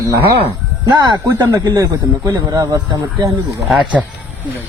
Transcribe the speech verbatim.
না হ্যাঁ না কইতাম না কিলে কইতাম না কইলে পরে আবার আমার টেহা নিব। আচ্ছা